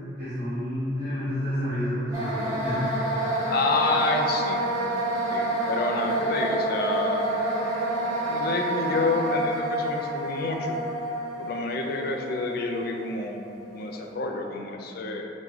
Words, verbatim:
que son elementos de desarrollo personal, ¿no? Ay, sí, sí, pero no, ¿qué te digo? O sea, como te digo, yo entiendo que eso me sirve mucho. Por lo menos yo te quiero decir de que yo lo vi como, como desarrollo, como ese